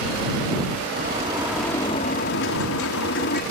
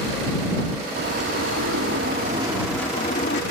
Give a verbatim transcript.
(no speech)